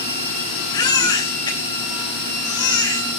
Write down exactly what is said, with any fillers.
(no speech)